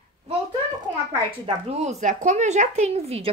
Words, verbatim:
Voltando com a parte da blusa, como eu já tenho vídeo